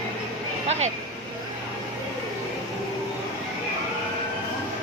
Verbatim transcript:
Bakit?